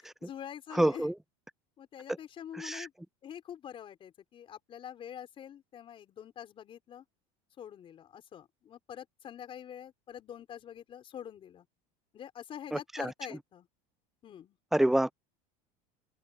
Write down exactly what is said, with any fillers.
जुळायचं हो, नाही. हो. मग त्याच्यापेक्षा मग मला हे हे खूप बरं वाटायचं, की आपल्याला वेळ असेल तेव्हा एक दोन तास बघितलं, सोडून दिलं असं. मग परत संध्याकाळी वेळ आहे, परत दोन तास बघितलं, सोडून दिलं. म्हणजे असं ह्याच्यात अच्छा, करता अच्छा. येतं. हं. अरे वाह!